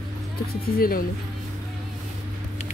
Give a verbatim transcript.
Тут, кстати, зеленый.